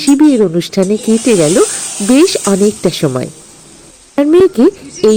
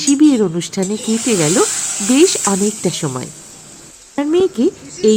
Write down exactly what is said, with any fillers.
বিয়ের অনুষ্ঠানে কেটে গেল বেশ অনেকটা সময়। আর মেয়েকে এই